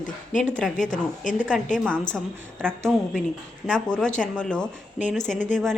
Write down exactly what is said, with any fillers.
నేను త్రవ్యతను, ఎందుకంటే మాంసం రక్తం ఊబిని. నా పూర్వజన్మలో నేను శనిదేవాన్ని